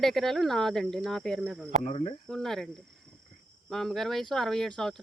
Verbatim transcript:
ఎకరాలు నాదండి, నా పేరు మీద ఉన్నారండి ఉన్నారండి మా అమ్మగారి వయసు అరవై ఏడు సంవత్సరాలు.